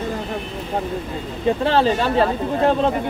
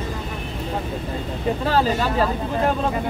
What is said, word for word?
कितना ले डाल दिया, बोला